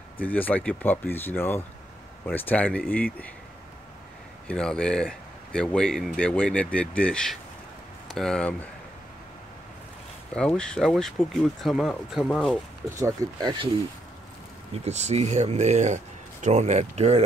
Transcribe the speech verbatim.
They're just like your puppies, you know. When it's time to eat, you know, they're they're waiting. They're waiting at their dish. Um, I wish I wish Pookie would come out, come out, so I could actually, you could see him there throwing that dirt